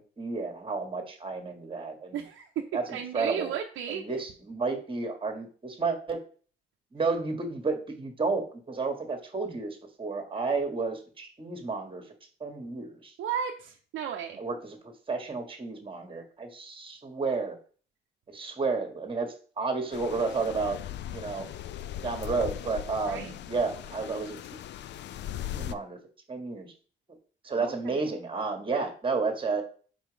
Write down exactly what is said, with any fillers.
yeah, how much I'm into that, and that's I incredible. knew you would be. And this might be our. This might. No, you but you but, but you don't, because I don't think I've told you this before. I was a cheesemonger for ten years. What? No way. I worked as a professional cheesemonger. I swear. I swear. I mean, that's obviously what we're going to talk about, you know, down the road. But um, right. yeah, I, I was a cheesemonger for ten years. So that's amazing. Um, yeah, no, that's a.